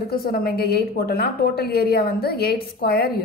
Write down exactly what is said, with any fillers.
இருக்கு. ஸோ நம்ம இங்கே எயிட் போட்டலாம். டோட்டல் ஏரியா வந்து எயிட் ஸ்கொயர்